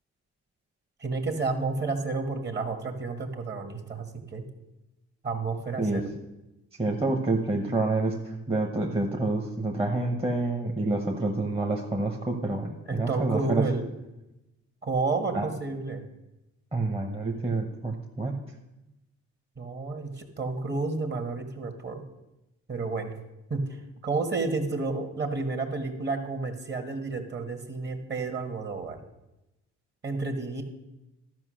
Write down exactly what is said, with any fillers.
Tiene que ser atmósfera cero porque las otras tienen otros protagonistas, así que atmósfera Sí, cero. es cierto, porque el Blade Runner es de, otro- de otros, de otra gente y los otros dos no las conozco, pero bueno, Es digamos que Tom Atmósfera. Cruise, el... ¿Cómo es Ah, posible? a Minority Report, what? No, es Tom Cruise de Minority Report. Pero bueno, ¿cómo se tituló la primera película comercial del director de cine Pedro Almodóvar? Entretenimiento.